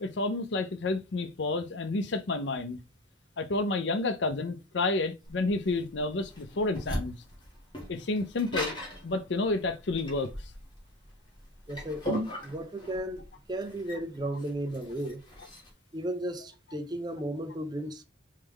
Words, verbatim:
It's almost like it helps me pause and reset my mind. I told my younger cousin to try it when he feels nervous before exams. It seems simple, but you know it actually works. Definitely. Water can can be very grounding in a way. Even just taking a moment to drink